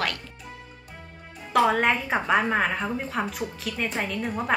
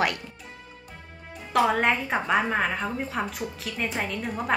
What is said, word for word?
ตอนแรกที่กลับบ้านมานะคะก็มีความฉุกคิดในใจนิดนึงว่าแบบ